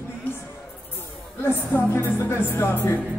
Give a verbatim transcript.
Please. Less talking is the best talking.